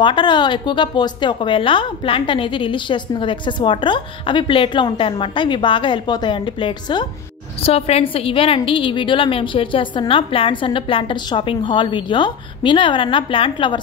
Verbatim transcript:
Water ఎక్కువగా పోస్తే ఒకవేళ ప్లాంట్ అనేది రిలీజ్ చేస్తుంది కదా ఎక్సెస్ వాటర్, అవి ప్లేట్లో ఉంటాయన్నమాట. ఇవి బాగా హెల్ప్ అవుతాయండి ప్లేట్స్. సో ఫ్రెండ్స్, ఇవేనండి ఈ వీడియోలో మేము షేర్ చేస్తున్న plants and planters shopping hall video. మీలో ఎవరన్నా ప్లాంట్ లవర్స్